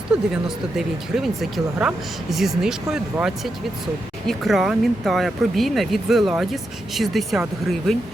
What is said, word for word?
сто дев'яносто дев'ять гривень за кілограм зі знижкою двадцять відсотків. Ікра мінтая пробійна від Веладіс шістдесят гривень.